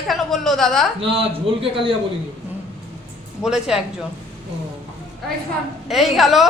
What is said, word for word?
কেন বললো দাদা? না, ঝোলকে কালিয়া বলিনি, বলেছে একজন। এই গেল।